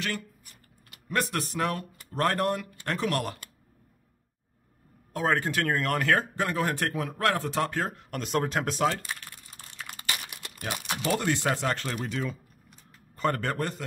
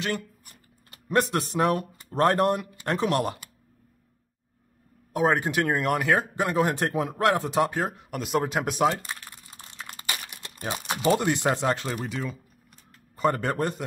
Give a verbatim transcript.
Mister Snow, Rhydon, and Komala. Alrighty, continuing on here. Gonna go ahead and take one right off the top here on the Silver Tempest side. Yeah, both of these sets actually we do quite a bit with.